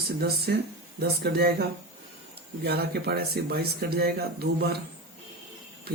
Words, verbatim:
से दस से दस कट जाएगा, ग्यारह के पारे से बाईस कट जाएगा दो बार,